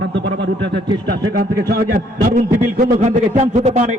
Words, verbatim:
পারাবার উঠে আসার চেষ্টা, সেখান থেকে সহজে দারুণ টিপিল কোন ওখান থেকে চান্স হতে পারে।